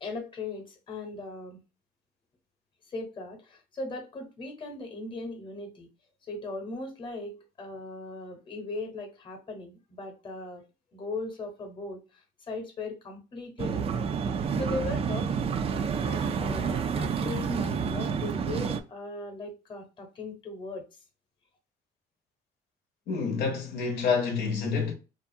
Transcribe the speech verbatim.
electorates and uh, safeguard, so that could weaken the Indian unity. So it almost like uh, we were like happening, but the goals of a both sides were completely different. So they were talking together but disagreeing on what they were uh, like uh, talking towards. Hmm, that's the tragedy, isn't it?